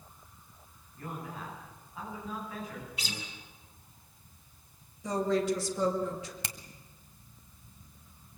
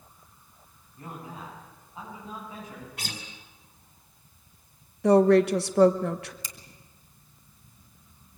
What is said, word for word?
I would not venture. Though Rachel spoke no truth.